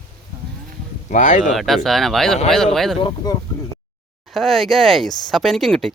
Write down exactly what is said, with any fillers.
വായ വായ വായ ഹായ് ഗൈസ്, അപ്പോൾ എനിക്കും കിട്ടി.